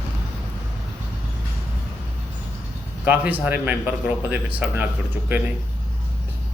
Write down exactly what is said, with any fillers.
ਕਾਫੀ ਸਾਰੇ member group ਦੇ ਵਿੱਚ ਸਾਡੇ ਨਾਲ ਜੁੜ ਚੁੱਕੇ ਨੇ।